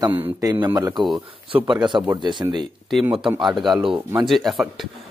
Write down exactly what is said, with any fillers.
మొత్తం టీం మెంబర్లకు సూపర్గా సపోర్ట్ చేసింది. టీం మొత్తం ఆటగాళ్ళు మంచి ఎఫెక్ట్